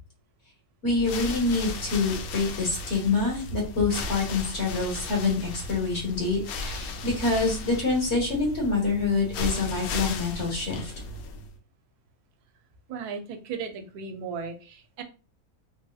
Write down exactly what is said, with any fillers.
We really need to break the stigma that postpartum struggles have an expiration date because the transition into motherhood is a lifelong mental shift. Right, I couldn't agree more.